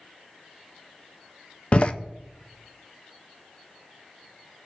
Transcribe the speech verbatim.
(no speech)